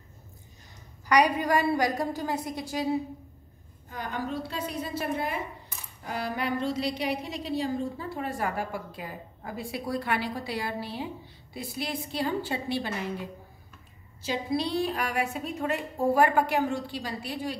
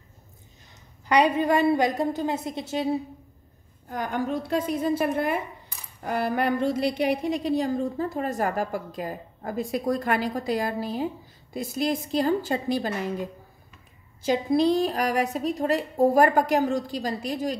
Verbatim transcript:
Hi everyone, welcome to Massey kitchen. अमरूद का season चल रहा है। uh, मैं अमरूद लेके आई थी, लेकिन ये अमरूद ना थोड़ा ज़्यादा पक गया है। अब इसे कोई खाने को तैयार नहीं है, तो इसलिए इसकी हम चटनी बनाएंगे। चटनी uh, वैसे भी थोड़े ओवर पके अमरूद की बनती है, जो